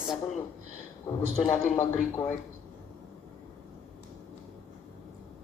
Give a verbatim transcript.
Kung gusto natin mag-record,